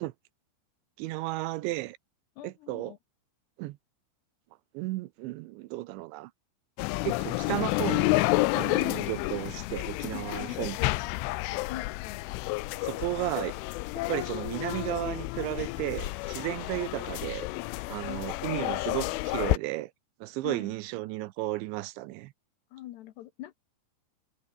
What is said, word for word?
うん。沖縄で、うんえっうんうん。と、うん、うん、うん、どうだろうな。結構北の方に旅行して、沖縄本島とか、そこがやっぱりその南側に比べて自然が豊かで、あの、海もすごく綺麗で、すごいはい。印象に残りましたね。ああ、なるほど。な